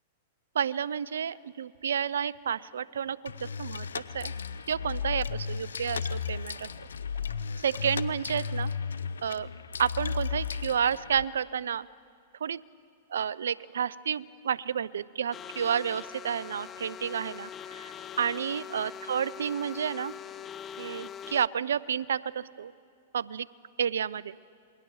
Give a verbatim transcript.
पहिलं म्हणजे यू-पी-आयला एक पासवर्ड ठेवणं खूप जास्त महत्त्वाचं आहे किंवा कोणताही ॲप असो, यू-पी-आय असो, पेमेंट असो. सेकंड म्हणजे आहेत ना, अ, आपण कोणताही क्यूआर स्कॅन करताना थोडी अ, लाइक धास्ती वाटली पाहिजे, की हा क्यूआर व्यवस्थित आहे ना, ऑथेंटिक आहे ना. आणि अ, थर्ड थिंग म्हणजे आहे ना, की की आपण जेव्हा पिन टाकत असतो पब्लिक एरियामध्ये